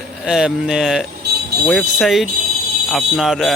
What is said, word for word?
website আপনার